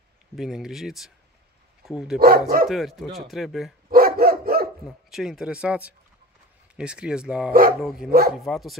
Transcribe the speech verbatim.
bine îngrijiți, cu deparazitări, tot da. ce trebuie. Da. Cei interesați, îi scrieți la login în privat, o să